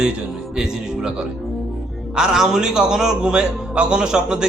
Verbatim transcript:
এই জন্য এই জিনিসগুলো করে। আর আমলি কখনো ঘুমে কখনো স্বপ্ন